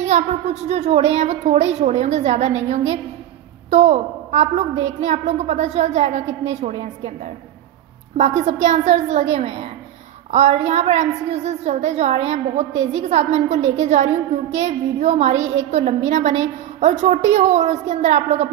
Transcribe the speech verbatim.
यहाँ पर कुछ जो छोड़े हैं वो थोड़े ही छोड़े होंगे, ज़्यादा नहीं होंगे। तो आप लोग देख लें, आप लोगों को पता चल जाएगा कितने छोड़े हैं इसके अंदर। बाकी सबके आंसर्स लगे हुए हैं और यहाँ पर एमसीक्यूज़ चलते जा रहे हैं। बहुत तेज़ी के साथ मैं इनको लेके जा रही हूँ क्योंकि वीडियो हमारी एक तो लंबी ना बने और छोटी हो और उसके अंदर आप लोग